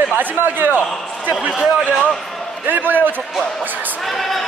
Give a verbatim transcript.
마지막이에요. 이제 불태워야 돼요. 일 분에요 족보야.